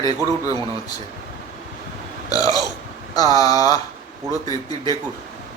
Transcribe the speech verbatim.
ঢেকুর উঠবে মনে হচ্ছে। আহ পুরো তৃপ্তির ঢেকুর।